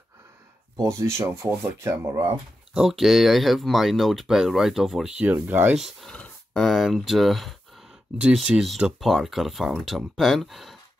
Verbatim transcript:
position for the camera. Okay, I have my notepad right over here, guys, and uh, this is the Parker fountain pen.